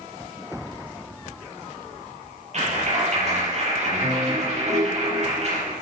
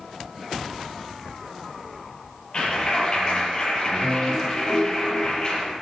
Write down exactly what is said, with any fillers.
(no speech)